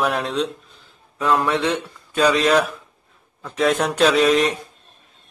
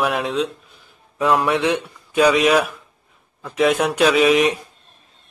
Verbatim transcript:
ാണിത്. അപ്പൊ നമ്മ ഇത് ചെറിയ അത്യാവശ്യം ചെറിയൊരു